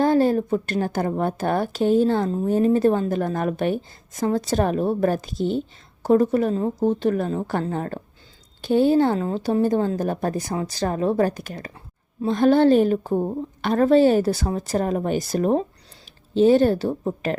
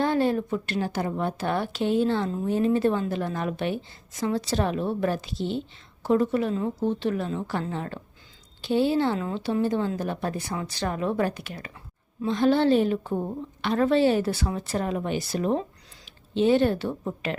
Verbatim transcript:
మహలలేలు పుట్టిన తర్వాత కేయినాను ఎనిమిది వందల నలభై సంవత్సరాలు బ్రతికి కొడుకులను కూతుళ్లను కన్నాడు. కేయినాను తొమ్మిది వందల పది సంవత్సరాలు బ్రతికాడు. మహలలేలుకు అరవై ఐదు సంవత్సరాల వయసులో ఏరెదు పుట్టాడు.